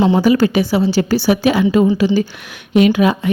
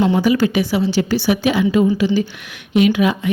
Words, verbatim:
మొదలు పెట్టేశామని చెప్పి సత్య అంటూ ఉంటుంది. ఏంట్రా